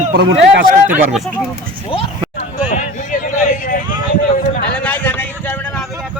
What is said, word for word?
পরবর্তী কাজ করতে পারবে।